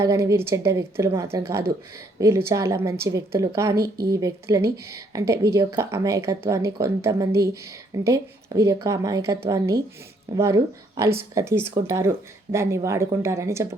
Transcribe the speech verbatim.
కానీ వీరు చెడ్డ వ్యక్తులు మాత్రం కాదు, వీళ్ళు చాలా మంచి వ్యక్తులు. కానీ ఈ వ్యక్తులని అంటే వీరి యొక్క అమాయకత్వాన్ని కొంతమంది అంటే వీరి యొక్క అమాయకత్వాన్ని వారు అలసుగా తీసుకుంటారు, దాన్ని వాడుకుంటారని చెప్పు